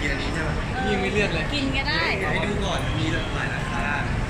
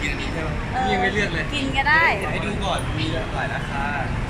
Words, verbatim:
อันนี้ใช่ไหมนี่ยังไม่เลื่อนเลยกินก็ได้เอาดูก่อนมีหลายราคา